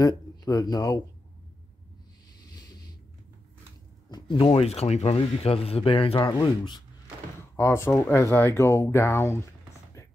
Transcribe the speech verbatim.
The no noise coming from it because the bearings aren't loose. Also, as I go down